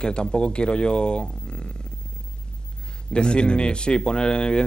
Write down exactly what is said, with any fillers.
que tampoco quiero yo decir ni sí, poner en evidencia